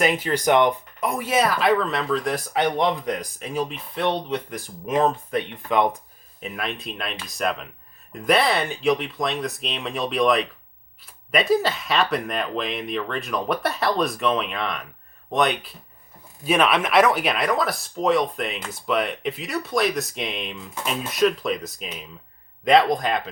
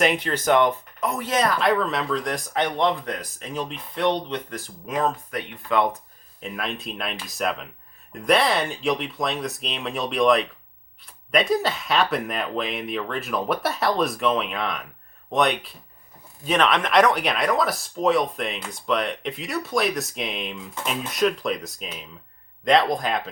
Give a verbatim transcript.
saying to yourself, oh yeah, I remember this, I love this, and you'll be filled with this warmth that you felt in nineteen ninety-seven. Then you'll be playing this game and you'll be like, that didn't happen that way in the original. What the hell is going on? Like, you know, I'm, I don't, again, I don't want to spoil things, but if you do play this game, and you should play this game, that will happen.